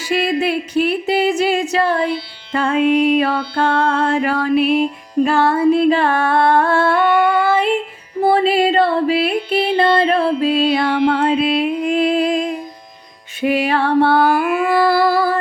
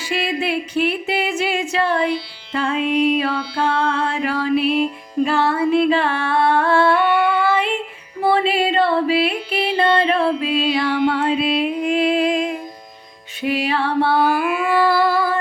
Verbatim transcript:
সে দেখিতে যে যায় তাই অকারণে গান গাই। মনে রবে কি না রবে আমারে, সে আমার।